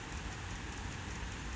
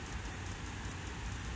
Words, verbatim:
(no speech)